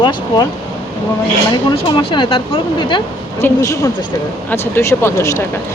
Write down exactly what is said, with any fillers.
Wash ফল মানে কোনো সমস্যা নয়, তারপরেও কিন্তু এটা দুশো পঞ্চাশ টাকা। আচ্ছা দুশো পঞ্চাশ টাকা।